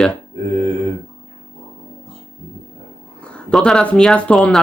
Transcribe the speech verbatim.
To teraz miasto na